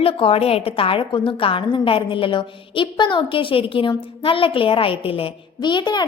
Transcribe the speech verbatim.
Full കോടയായിട്ട് താഴെക്കൊന്നും കാണുന്നുണ്ടായിരുന്നില്ലല്ലോ. ഇപ്പൊ നോക്കിയ ശരിക്കും നല്ല ക്ലിയർ ആയിട്ടില്ലേ? വീട്ടിനടുത്ത്